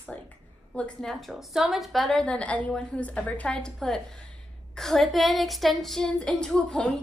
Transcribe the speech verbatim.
like looks natural. So much better than anyone who's ever tried to put clip-in extensions into a ponytail.